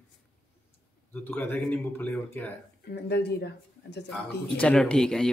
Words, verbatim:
जो तू कहता है कि नींबू फ्लेवर क्या है? जलजीरा। अच्छा चलो ठीक है। चलो ठीक है।